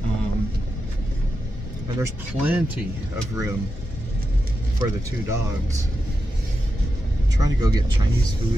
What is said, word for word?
Um, and there's plenty of room for the two dogs. I'm trying to go get Chinese food.